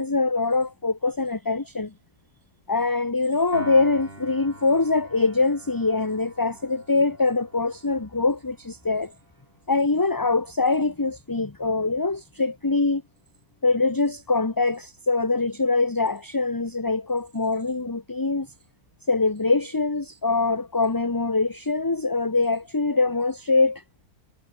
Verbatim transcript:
has a lot of focus and attention. And you know, they rein- reinforce that agency and they facilitate uh, the personal growth which is there. And even outside, if you speak, uh, you know, strictly religious contexts, uh, the ritualized actions like of morning routines, celebrations, or commemorations, uh, they actually demonstrate